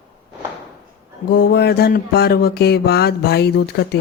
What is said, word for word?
गोवर्धन पर्व के बाद भाई दूज का